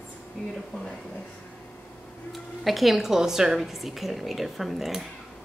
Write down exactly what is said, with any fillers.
It's a beautiful necklace. I came closer because you couldn't read it from there.